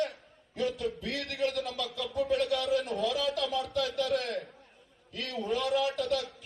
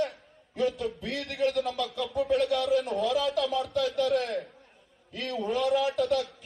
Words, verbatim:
ಇವತ್ತು ಬೀದಿಗಿಳಿದು ನಮ್ಮ ಕಬ್ಬು ಬೆಳೆಗಾರರನ್ನು ಹೋರಾಟ ಮಾಡ್ತಾ ಇದ್ದಾರೆ. ಈ ಹೋರಾಟದ